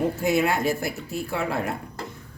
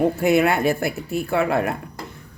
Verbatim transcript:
โอเคละเดี๋ยวใส่กะทิก็อร่อยละ